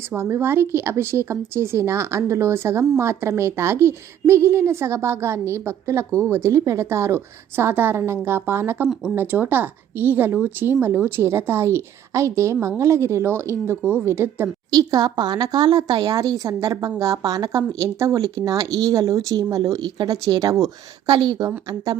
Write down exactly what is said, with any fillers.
స్వామివారికి అభిషేకం చేసిన అందులో సగం మాత్రమే తాగి మిగిలిన సగభాగాన్ని భక్తులకు వదిలిపెడతారు. సాధారణంగా పానకం ఉన్న చోట ఈగలు చీమలు చేరతాయి. అయితే మంగళగిరిలో ఇందుకు విరుద్ధం. ఇక పానకాల తయారీ సందర్భంగా పానకం ఎంత ఒలికినా ఈగలు చీమలు ఇక్కడ చేరవు. కలియుగం అంత